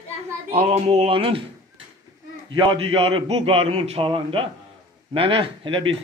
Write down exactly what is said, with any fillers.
Ağamoğlanın yadigarı bu qarmon çalanda mənə elə bir